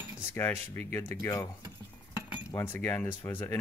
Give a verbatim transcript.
this guy should be good to go. Once again, this was an